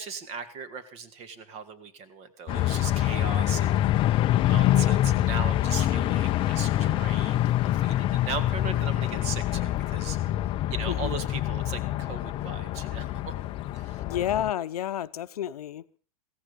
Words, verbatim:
just an accurate representation of how the weekend went, though. It was just chaos and nonsense, and now I'm just feeling just drained and defeated. And now I'm paranoid that I'm gonna get sick too, because you know all those people. It's like COVID vibes, you know. Yeah, yeah, definitely.